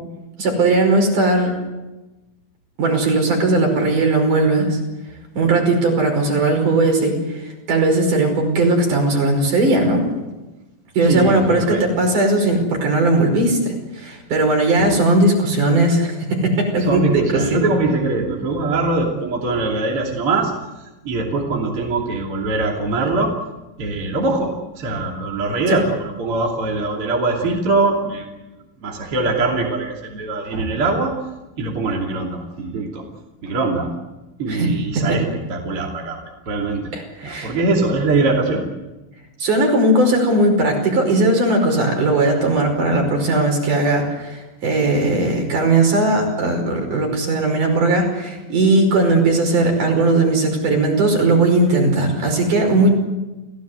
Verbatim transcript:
O sea, podría no estar, bueno, si lo sacas de la parrilla y lo envuelves un ratito para conservar el jugo y así, tal vez estaría un poco, ¿qué es lo que estábamos hablando ese día, no? Yo decía, bueno, Sí, pero es que te correcto. pasa eso sin, porque no lo envolviste. Pero bueno, ya son discusiones Son de discusiones. Yo cocina. tengo mis secretos. Yo agarro, pongo todo en la heladera así nomás. Y después, cuando tengo que volver a comerlo, eh, lo mojo. O sea, lo, lo rehidro. Sí. Lo pongo abajo del, del agua de filtro. Me masajeo la carne para que se pega bien en el agua. Y lo pongo en el microondas. Directo. Microondas. Y, y sale espectacular la carne. Realmente. Porque es eso, es la hidratación. Suena como un consejo muy práctico y sabes una cosa, lo voy a tomar para la próxima vez que haga eh, carne asada, eh, lo que se denomina por acá, y cuando empiece a hacer algunos de mis experimentos lo voy a intentar. Así que muy,